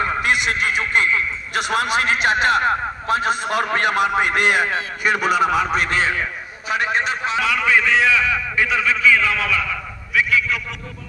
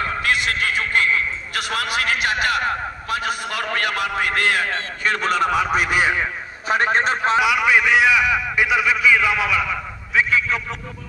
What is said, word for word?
तीस इंची चुकी जसवंत सिंह जी चाचा पांच सौ रुपया मान भेजते हैं खेड़ बुलाना मान भेजते हैं साढ़े इधर मान भेजते हैं इधर विक्की रामावड़ा विक्की